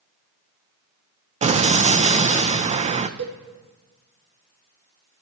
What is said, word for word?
(no speech)